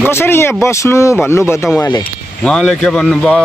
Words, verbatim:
कसरी यहाँ बस्नु भन्नुभयो त उहाँले? उहाँले के भन्नुभयो